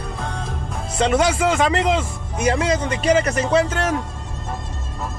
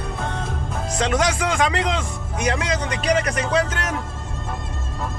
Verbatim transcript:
Saludazos amigos y amigas donde quiera que se encuentren.